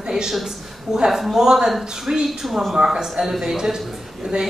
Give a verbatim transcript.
patients who have more than three tumor markers elevated, they